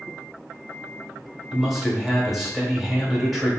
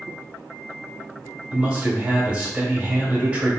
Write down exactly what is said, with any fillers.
You must have had a steady hand at a trick